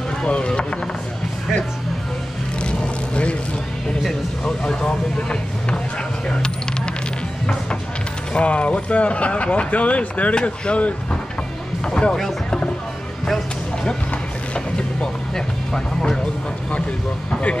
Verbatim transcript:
Het. Nee, het. Uit de hand in de het. Ah, wat daar? Wat? Tel eens, derde keer. Tel eens. Tel eens. Tel eens. Yep. Ik heb de bal. Ja, fijn. Ga maar houden, want het maken is wel.